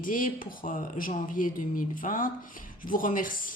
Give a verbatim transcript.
pour janvier deux mille vingt. Je vous remercie.